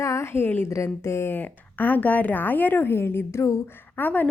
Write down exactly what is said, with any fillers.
ಹೇಳಿದ್ರಂತೆ. ಆಗ ರಾಯರು ಹೇಳಿದ್ರು, ಅವನು